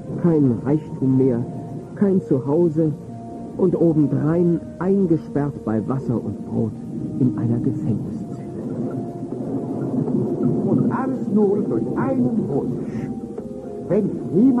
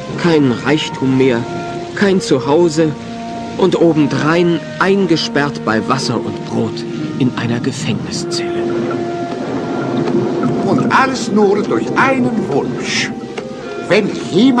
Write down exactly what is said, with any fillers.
Kein Reichtum mehr, kein Zuhause und obendrein eingesperrt bei Wasser und Brot in einer Gefängniszelle. Und alles nur durch einen Wunsch. Wenn jemand